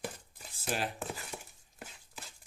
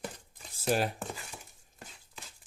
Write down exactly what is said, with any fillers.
Все.